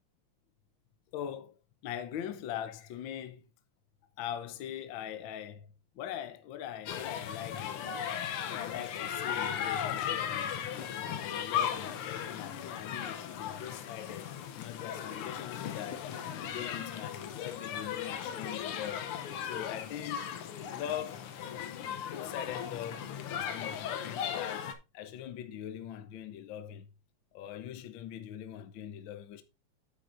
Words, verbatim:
Oh, my green flags to me, I would say I, I what I what I what I like what I like to see in a relationship is the love and affection that I mean it should be two sided. Not just a relationship that you go into and you just be giving and showing you love. So I think love, two sided love is one of the green flags. I shouldn't be the only one doing the loving, or you shouldn't be the only one doing the loving.